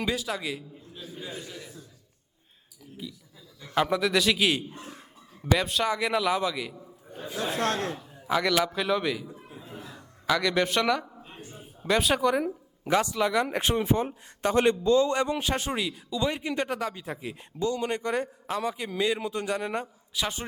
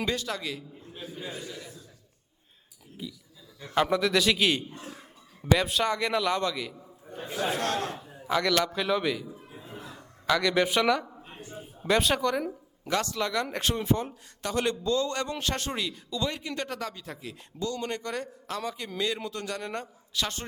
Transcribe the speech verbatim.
Invest আগে, আপনাদের দেশে কি ব্যবসা আগে না লাভ আগে? আগে লাভ খাইলে হবে? আগে ব্যবসা না? ব্যবসা করেন, গাছ লাগান, একসময় ফল। তাহলে বউ এবং শাশুড়ি উভয়ের কিন্তু একটা দাবি থাকে। বউ মনে করে আমাকে মেয়ের মতন জানে না, শাশুড়ি